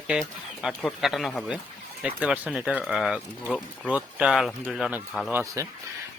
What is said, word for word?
ঠোঁট কাটানো হবে। দেখতে পাচ্ছেন এটার গ্রোথটা আলহামদুলিল্লাহ অনেক ভালো আছে।